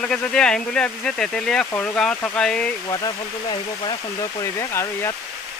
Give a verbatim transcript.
আপোনালোকে যদি আহিম বুলি ভাবিছে তেতেলীয়া সৰু গাঁৱত থকা এই ৱাটাৰফলটোলৈ আহিব পাৰে। সুন্দৰ পৰিৱেশ আৰু ইয়াত